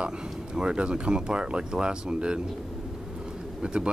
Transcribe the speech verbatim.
where it doesn't come apart like the last one did with the